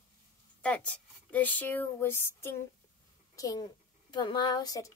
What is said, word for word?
that the shoe was stinking, but Miles said,